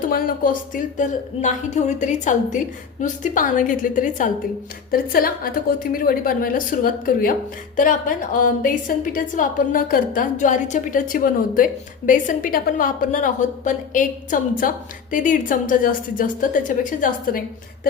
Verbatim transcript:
तुम्हाला नको असतील तर नाही ठेवली तरी चालतील, नुसती पानं घेतली तरी चालतील. तर चला आता कोथिंबीर वडी बनवायला सुरुवात करूया. तर आपण बेसन पिठाचा वापर न करता ज्वारीच्या पिठाची बनवतोय. बेसन पीठ आपण वापरणार आहोत, पण एक चमचा ते दीड चमचा जास्तीत जास्त, त्याच्यापेक्षा जास्त नाही. तर